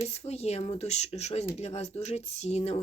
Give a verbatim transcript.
своєму, щось для вас дуже цінне.